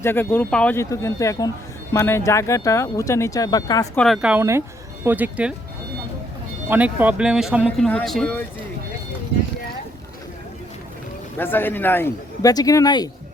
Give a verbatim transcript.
জায়গায় গরু পাওয়া যেত, কিন্তু এখন মানে জায়গাটা উঁচা নিচা বা কাজ করার কারণে প্রজেক্টের অনেক প্রবলেমের সম্মুখীন হচ্ছে। বেচা কিনা নাই বেচা কিনা নাই